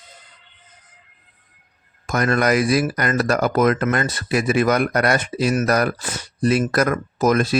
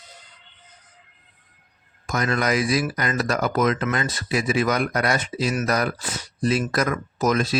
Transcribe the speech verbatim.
finalizing and the appointments, Kejriwal arrest in the liquor policy